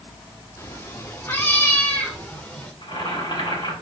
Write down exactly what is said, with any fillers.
(no speech)